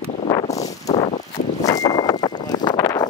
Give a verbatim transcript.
(no speech)